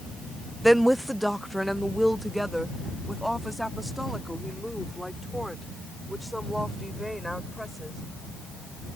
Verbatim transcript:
Then with the doctrine and the will together, with office apostolical he moved like torrent, which some lofty vein outpresses.